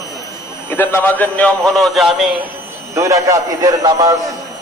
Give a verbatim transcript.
ঈদের নামাজের নিয়ম হলো যে আমি দুই রাকাত ঈদের নামাজ